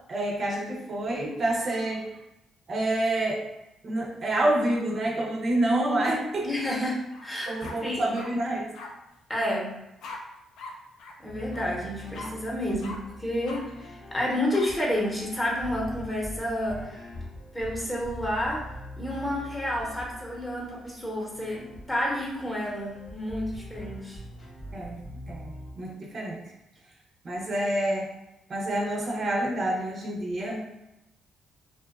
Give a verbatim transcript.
é, que a gente foi para ser é, é ao vivo, né? Como diz, não online. Como o povo só vive na rede. É. É verdade, a gente precisa mesmo. Porque é muito diferente, sabe? Uma conversa pelo celular e uma real, sabe? Você olhando pra pessoa, você tá ali com ela. Muito diferente. É, é. Muito diferente. Mas é, mas é a nossa realidade hoje em dia.